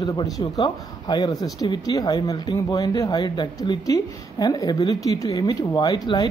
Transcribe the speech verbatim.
high resistivity, high melting point, high ductility, and ability to emit white light